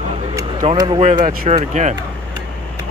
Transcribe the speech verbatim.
Don't ever wear that shirt again.